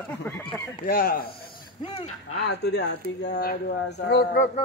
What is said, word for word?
Ya. Ah, itu dia. tiga, dua, satu.